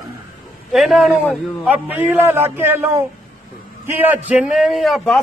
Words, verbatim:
ਇਹਨਾਂ ਨੂੰ ਅਪੀਲ ਆ ਇਲਾਕੇ ਵੱਲੋਂ ਕਿ ਆ ਜਿੰਨੇ ਵੀ ਆ